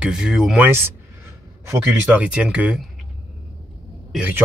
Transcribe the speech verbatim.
que vu au moins, faut que l'histoire retienne que Éric